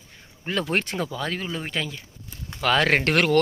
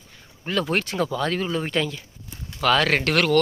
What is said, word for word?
உள்ளே போயிடுச்சுங்க, பாதி பேர் உள்ளே போயிட்டாங்க. பாரு ரெண்டு பேரும்